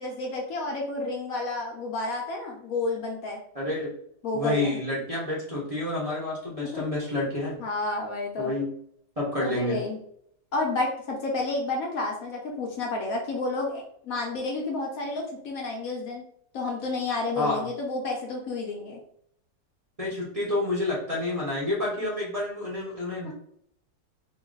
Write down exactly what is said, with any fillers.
ऐसे करके, और एक वो रिंग वाला गुब्बारा आता है ना, गोल बनता है। अरे वो वही लड़कियां बेस्ट होती है, और हमारे पास तो बेस्ट एंड बेस्ट लड़के हैं। हाँ वही तो, वही सब कर लेंगे। और बट सबसे पहले एक बार ना क्लास में जाके पूछना पड़ेगा कि वो लोग मान भी रहे, क्योंकि बहुत सारे लोग छुट्टी मनाएंगे उस दिन, तो हम तो नहीं आ रहे बोलेंगे, तो वो पैसे तो क्यों ही देंगे। नहीं छुट्टी तो मुझे लगता नहीं मनाएंगे, बाकी हम एक बार उन्हें उन्हें